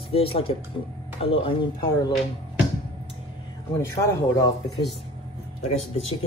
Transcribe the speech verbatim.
there's like a, a little onion powder, a little. I'm gonna try to hold off because, like I said, the chicken